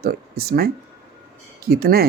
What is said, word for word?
तो इसमें कितने